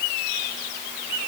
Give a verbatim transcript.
(no speech)